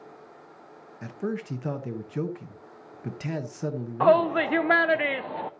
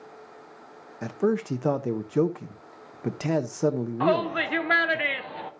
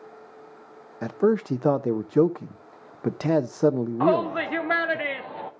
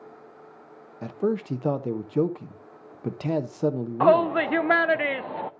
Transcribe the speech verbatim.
At first he thought they were joking, but Tad suddenly realized... Hold the humanities!